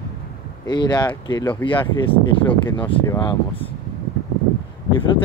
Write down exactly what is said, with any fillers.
era que los viajes es lo que nos llevamos. Disfruten.